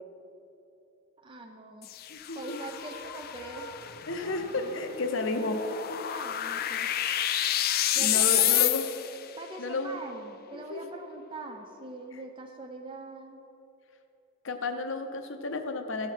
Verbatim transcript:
Ah, no. Soy igual que tú, no creo. Que sabéis vos. Ah, no sé. De No, todas no, formas, para que no, no sepa lo. él, yo le voy a preguntar si de casualidad. Capaz no lo busca en su teléfono para